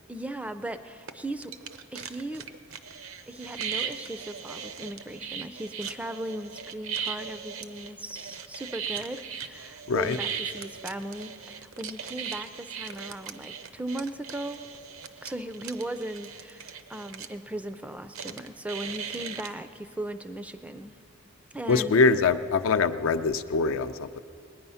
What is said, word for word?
Yeah, but he's he he had no issues so far with immigration. Like he's been traveling with his green card, everything is super good. Right. Going back to see his family. When he came back this time around, like two months ago, so he, he wasn't um, in prison for the last two months. So when he came back, he flew into Michigan. What's weird is I, I feel like I've read this story on something.